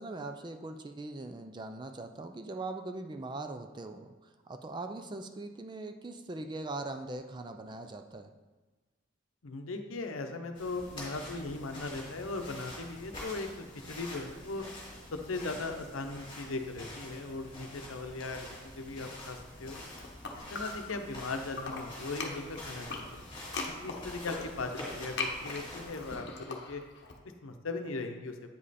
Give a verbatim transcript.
ना मैं आपसे एक और चीज़ जानना चाहता हूँ कि जब आप कभी बीमार होते हो अ, तो आपकी संस्कृति में किस तरीके का आरामदायक खाना बनाया जाता है? हुँ, देखिए ऐसे में तो मेरा तो यही मानना रहता है और बनाने के लिए तो एक खिचड़ी जो है वो सबसे ज़्यादा आसान चीज़ एक रहती है और मीठे चावल या खिचड़ी भी आप खा सकते हो। इसमें ना देखिए आप बीमार ज़्यादा नहीं होते हो, ये हल्का खाना चाहिए। क्योंकि इस तरह की आपकी पाचन क्रिया भी अच्छी रहती है और आपको देखिए कोई समस्या भी नहीं रहेगी उसे